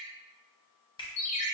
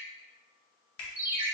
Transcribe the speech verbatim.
(no speech)